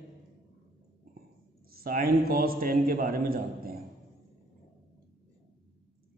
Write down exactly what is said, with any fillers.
Sine cos tan के बारे में जानते हैं।